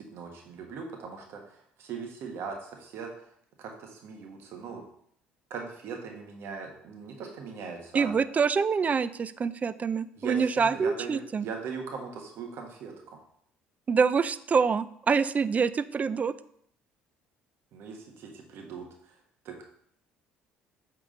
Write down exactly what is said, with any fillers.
действительно очень люблю, потому что все веселятся, все как-то смеются, ну, конфетами меняют, не то что меняются, И вы а тоже меняетесь конфетами? Вы я не не я даю жадничаете? я даю кому-то свою конфетку. Да вы что? А если дети придут? Но если дети придут, так